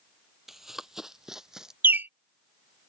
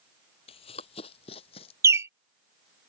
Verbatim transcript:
(no speech)